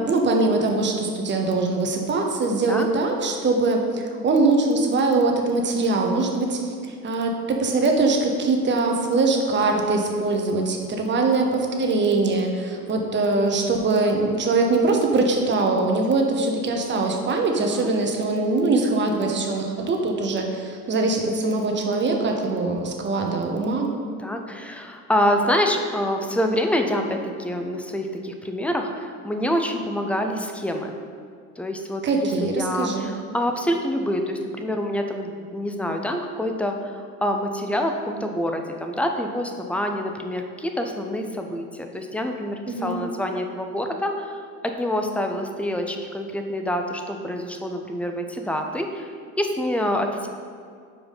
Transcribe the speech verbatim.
Ну, помимо того, что студент должен высыпаться, сделать Так. так, чтобы он лучше усваивал этот материал. Может быть, а, ты посоветуешь какие-то флеш-карты использовать, интервальное повторение, вот, э, чтобы человек не просто прочитал, а у него это все-таки осталось в памяти, особенно если он ну, не схватывает все на ходу, тут уже зависит от самого человека, от его склада ума. Так. А, знаешь, а, в свое время я, опять-таки, на своих таких примерах, мне очень помогали схемы. То есть вот если Какие? я Расскажи. а, абсолютно любые, то есть, например, у меня там, не знаю, да, какой-то а, материал о каком-то городе, там дата его основания, например, какие-то основные события. То есть я, например, писала Мгм. название этого города, от него ставила стрелочки, конкретные даты, что произошло, например, в эти даты, и с ней, от этих